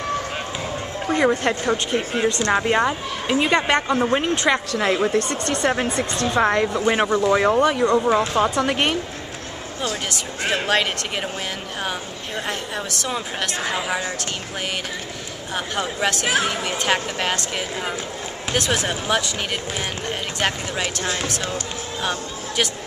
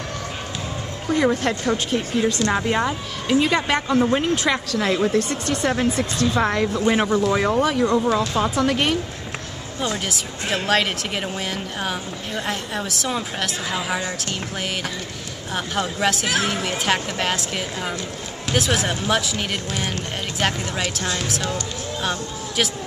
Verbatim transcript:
We're here with head coach Kate Peterson-Abiad, and you got back on the winning track tonight with a sixty-seven sixty-five win over Loyola. Your overall thoughts on the game? Well, we're just delighted to get a win. Um, I, I was so impressed with how hard our team played and um, how aggressively we attacked the basket. Um, this was a much-needed win at exactly the right time. So um, just